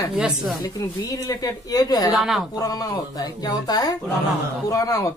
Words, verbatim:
Yes sir. लेकिन be related ए जो है पुराना पुराना होता है। क्या होता है? पुराना पुराना होता है।